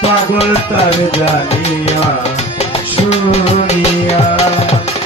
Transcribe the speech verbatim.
পাগল তার জানিয়া শুনিয়া।